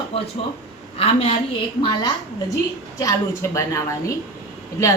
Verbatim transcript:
શકો છો આ મારી એક માલા હજી ચાલુ છે બનાવવાની એટલે